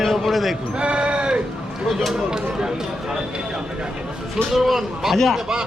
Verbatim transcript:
উপরে দেখুন সুন্দরবন। আচ্ছা